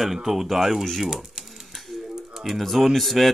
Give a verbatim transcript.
in to vdajo v živo. In nadzorni svet